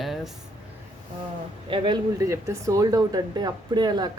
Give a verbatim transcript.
yes availability చెప్తే sold out అంటే అప్పుడే అలా